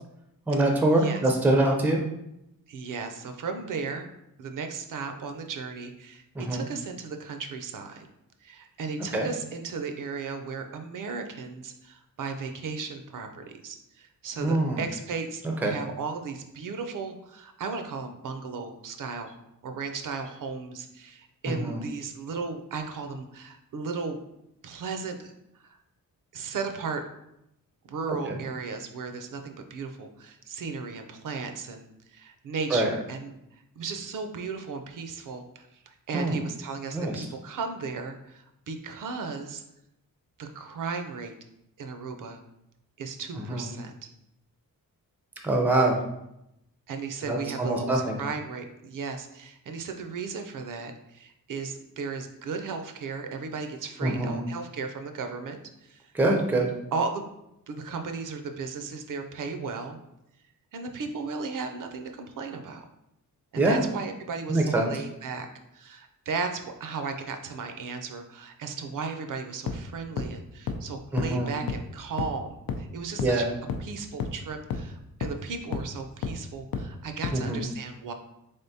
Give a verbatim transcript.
on that tour that Yes. stood out to you? Yes. So from there, the next stop on the journey, he took us Mhm. into the countryside and he took us Okay. into the area where Americans buy vacation properties. So the Mm. expats have Okay. all of these beautiful, I want to call them bungalow style or ranch style homes in Mhm. these little, I call them little pleasant, set apart rural Okay. areas where there's nothing but beautiful scenery and plants and nature. Right. And it was just so beautiful and peaceful. And he was Mm. telling us that people Nice. come there because the crime rate in Aruba is Mhm. two percent. Oh, wow. And he said we That's have the almost lowest nothing. crime rate. Yes. And he said the reason for that is there is good health care. Everybody gets free health Mhm. health care from the government. Good, good. All the the companies or the businesses there pay well, and the people really have nothing to complain about. And that's Yeah, why everybody was makes so sense. laid back. That's wh- how I got to my answer as to why everybody was so friendly and so laid back Mhm. and calm. It was just such Yeah. a peaceful trip, and the people were so peaceful. I got to Mhm. understand why.